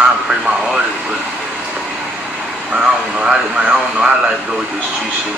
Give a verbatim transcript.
Ah, I'm praying my hardest, but I don't know how to, man, I don't know how life go with this street shit.